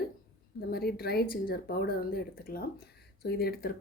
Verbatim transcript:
இந்த மாதிரி try ginger powder வந்து எடுத்துக்கலாம். ஸோ இது எடுத்துருக்கோம்.